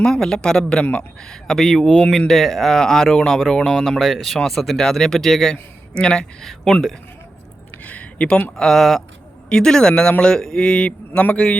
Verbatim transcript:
വല്ല പരബ്രഹ്മം. അപ്പോൾ ഈ ഓമിൻ്റെ ആരോഹണം അവരോഹണം നമ്മുടെ ശ്വാസത്തിൻ്റെ അതിനെപ്പറ്റിയൊക്കെ ഇങ്ങനെ ഉണ്ട്. ഇപ്പം ഇതിൽ തന്നെ നമ്മൾ ഈ നമുക്ക് ഈ